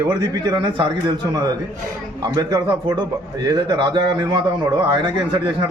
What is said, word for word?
ఎవరు తీపించారు అనేది సార్కి తెలిసి ఉన్నది. అది అంబేద్కర్ సాబ్ ఫోటో ఏదైతే రాజా నిర్మాత ఉన్నాడో ఆయనకే ఇన్సర్ట్ చేసినట్టు